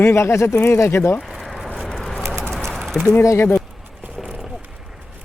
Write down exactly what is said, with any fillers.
তুমি বাঁকাছো, তুমি রেখে দাও, তুমি রেখে দাও।